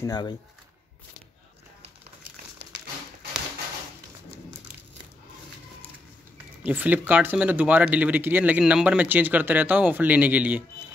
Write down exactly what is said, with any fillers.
Machine आ गई। ये फ्लिपकार्ट से मैंने दोबारा डिलीवरी की है, लेकिन नंबर मैं चेंज करते रहता हूँ ऑफ़र लेने के लिए।